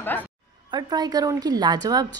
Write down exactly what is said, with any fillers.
और ट्राई करो उनकी लाजवाब